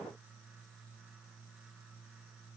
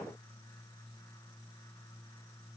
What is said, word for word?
(no speech)